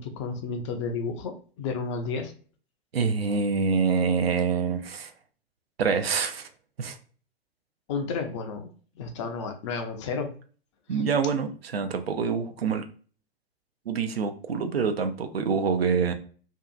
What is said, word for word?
tus conocimientos de dibujo, del uno al diez? Eh... Tres. Un tres, bueno, ya está, no, no es un cero. Ya bueno, o sea, tampoco dibujo como el putísimo culo, pero tampoco dibujo que